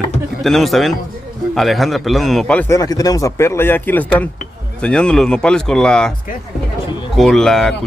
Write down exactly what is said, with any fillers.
Aquí tenemos también a Alejandra pelando los nopales. También aquí tenemos a Perla, ya aquí le están enseñando los nopales con la con la